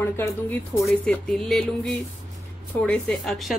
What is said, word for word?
कर दूंगी। थोड़े से तिल ले लूंगी, थोड़े से अक्षत